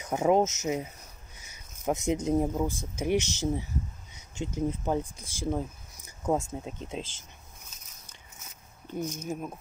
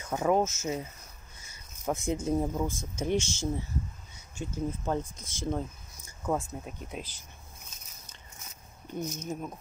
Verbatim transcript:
хорошие. По всей длине бруса трещины. Чуть ли не в палец толщиной. Классные такие трещины. Я могу